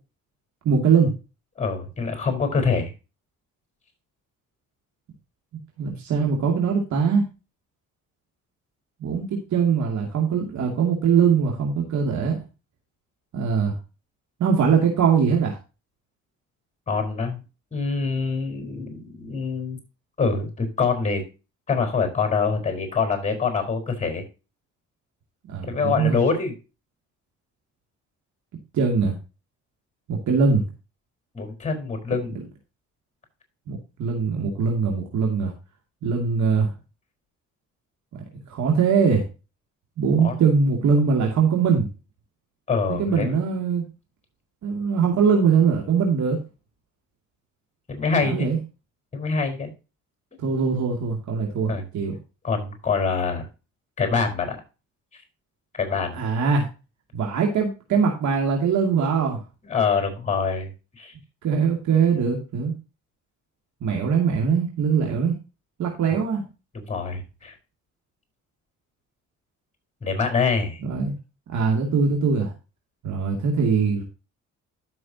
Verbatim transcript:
Một cái lưng. Ờ, nhưng lại không có cơ thể. Làm sao mà có cái đó được ta? Bốn cái chân mà là không có, à, có một cái lưng mà không có cơ thể. À, nó không phải là cái con gì hết à? Con đó. Ừm, ừm, ừ, từ con thì chắc là không phải con đâu, tại vì con làm thế con nào không có cơ thể. À, Thế mới gọi đúng là rồi. đố thì Chân à, một cái lưng. bốn chân một lưng. Một lưng, một lưng à, một lưng à. Lưng à, khó thế. Bốn Có. chân một lưng mà lại không có mình. Thế Ờ cái mình thế, nó, nó không có lưng mà sao lại có mình được? thế mới hay Lạ chứ. vậy. Thế mới hay đấy. Thua thua thua thua, câu này thua Ờ, chịu. còn còn là cái bàn bạn ạ. Cái bàn. À, vải, cái cái mặt bàn là cái lưng vào. Ờ đúng rồi. Ok ok, được được. Mẹo đấy, mẹo đấy, lưng lẹo đấy, lắc léo á. Đúng rồi. Để bạn đây. Rồi, à tới tôi tới tôi à. Rồi thế thì